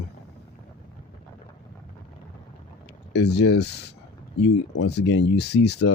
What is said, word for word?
it's just, you once again, you see stuff